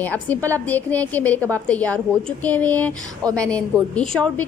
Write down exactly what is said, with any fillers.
अब सिंपल आप देख रहे हैं कि मेरे कबाब तैयार हो चुके हुए हैं और मैंने इनको डिश आउट भी